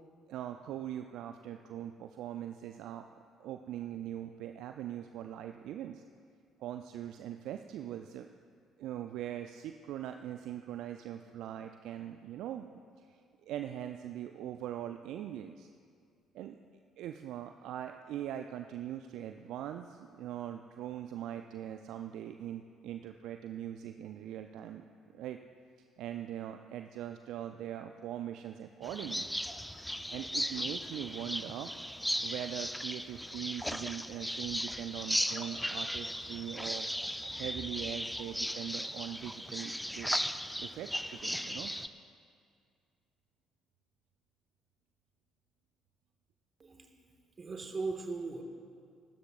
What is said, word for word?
uh, choreographed drone performances are opening new avenues for live events, concerts, and festivals, uh, where synchronized flight can, you know, enhance the overall ambience. And if uh, A I continues to advance, you know, drones might uh, someday in, interpret music in real time, right? And uh, adjust uh, their formations accordingly. And it makes me wonder whether creative fields will uh, soon depend on drone artistry or heavily as they depend on digital effects today, you know. You're so true.